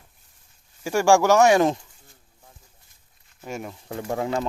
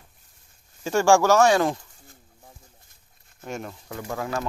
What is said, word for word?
Ito ay bago lang ay ano? Hmm, bago lang. Ayan o, kalabarang naman.